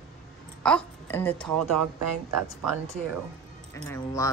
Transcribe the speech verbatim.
Oh, and the tall dog thing, that's fun too. And I love